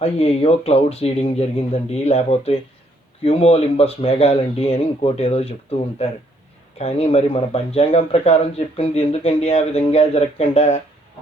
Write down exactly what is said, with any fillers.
అయ్యయ్యో cloud seeding జరిగిందండి, లేకపోతే క్యూమోలింబస్ మేఘాలండి అని ఇంకోటి ఏదో చెప్తూ ఉంటారు. కానీ మరి మన పంచాంగం ప్రకారం చెప్పింది ఎందుకండి ఆ విధంగా జరగకుండా